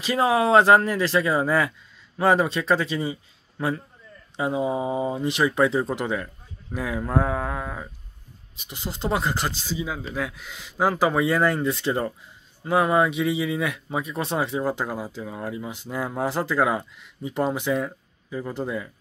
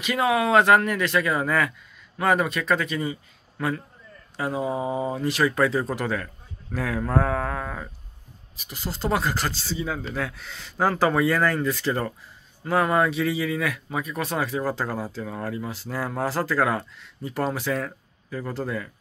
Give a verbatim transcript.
昨日は残念でしたけどね。まあでも結果的に、まあ、あのー、に勝いっぱいということで、ね、まあ、ちょっとソフトバンクが勝ちすぎなんでね、なんとも言えないんですけど、まあまあギリギリね、負け越さなくてよかったかなっていうのはありますね。まあ、あさってから日本ハム戦ということで、